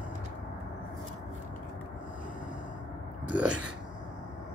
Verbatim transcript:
Blech.